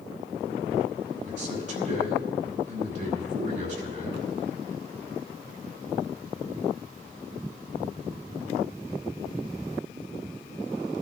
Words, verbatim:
except today and the day before yesterday.